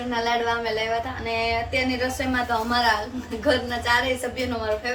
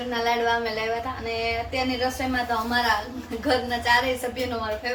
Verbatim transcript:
લાડવા અમે લાવ્યા હતા અને અત્યારની રસોઈમાં તો અમારા ઘરના ચારેય સભ્યોનો મારો